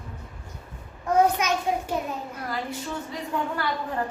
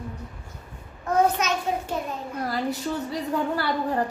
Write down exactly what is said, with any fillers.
Cycle करायला आणि shoes बीज घालून आलो घरात.